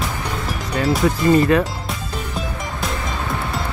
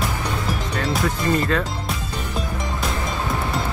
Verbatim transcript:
全部timide.